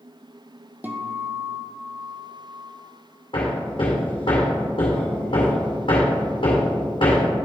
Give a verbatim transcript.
(no speech)